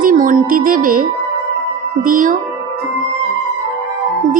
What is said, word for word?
মনটি দেবে দিও।